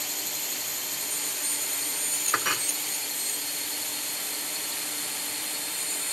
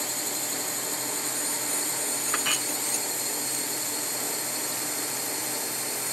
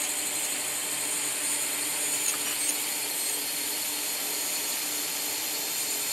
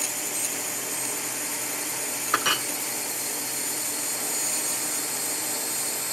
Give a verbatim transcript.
(no speech)